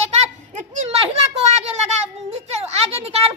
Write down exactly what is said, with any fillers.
इतनी महिला को आगे लगा नीचे आगे निकाल